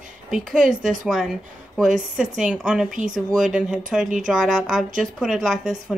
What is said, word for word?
because this one was sitting on a piece of wood and had totally dried out, I've just put it like this for